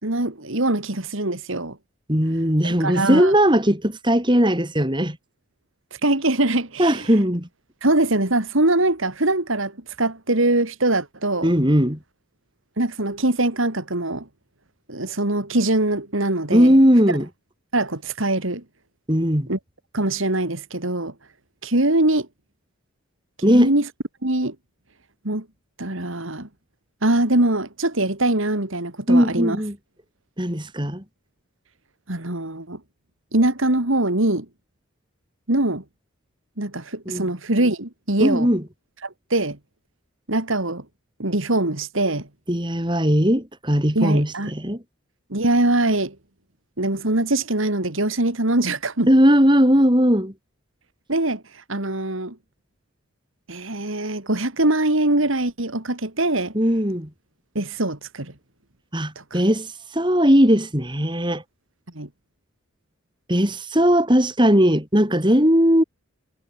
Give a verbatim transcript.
なような気がするんですよ。うん、でだもからごせんまんはきっと使い切れないですよね。使い切れない。多分。そうですよね。さ、そんななんか普段から使ってる人だうと、んうん。なんかその金銭感覚もその基準なのうで、普段ん。からこう使えるうん。んかもしれないですけど、急に、急ね。にそんなに持ったら、ああ、でもちょっとやりたいなみたいなこうんうとはあります。んうん。何ですか？あの、田舎の方にの、なんかふ、そうん。の古い家をうんうん。買って、中をリフォームして、ディーアイワイ とかリフォームいや、あ、して。ディーアイワイ、でもそんな知識ないので業者に頼んじゃうかも。うんうんうんうん。で、あのーえー、ごひゃくまん円ぐらいをかけてうん。別荘を作るあ、とか。別荘いいですね。はい。別荘確かになんか全